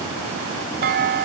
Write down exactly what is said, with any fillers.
(no speech)